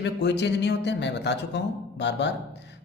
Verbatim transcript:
में कोई चेंज नहीं होते हैं, मैं बता चुका हूँ बार बार।